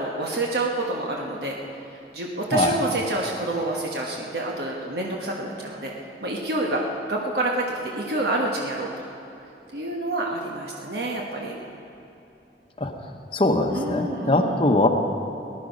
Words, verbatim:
忘れちゃうこともあるので、じゅ私も忘れちゃうし、子供も忘れちゃうし、で、あと面倒くさくなっちゃうので、まあ、勢いが、学校から帰ってきて勢いがあるうちにやろうとっていうのはありましたね、やっぱり。あ、そうなんですね。で、あとは